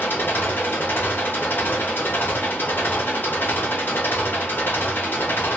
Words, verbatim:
(no speech)